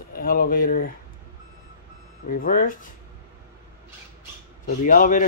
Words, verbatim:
elevator reversed. So the elevator